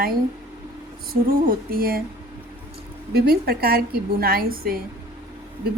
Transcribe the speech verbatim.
बुनाई शुरू होती है। विभिन्न प्रकार की बुनाई से